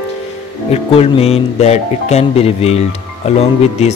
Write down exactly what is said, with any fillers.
It could mean that it can be revealed. Along with this